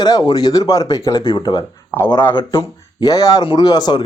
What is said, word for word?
ஒரு எதிர்பார்ப்பை கிளப்பி விட்டவர் அவராகட்டும். ஏ ஆர் முருகதாஸ் அவர்கள்